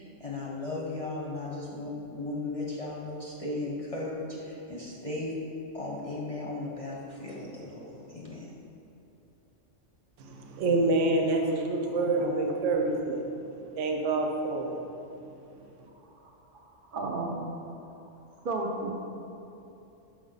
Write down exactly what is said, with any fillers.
And I love y'all, and I just want, want to let y'all know, stay encouraged and stay on, amen, on the battlefield of the Lord. Amen. Amen. That's a good word of encouragement. Thank God for it. Um, so